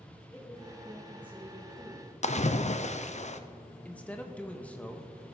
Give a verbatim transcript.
Instead of doing so,